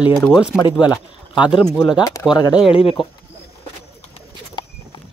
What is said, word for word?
ಅಲ್ಲಿ ಎರಡು ಹೋಲ್ಸ್ ಮಾಡಿದ್ವಲ್ಲ ಅದ್ರ ಮೂಲಕ ಹೊರಗಡೆ ಎಳಿಬೇಕು.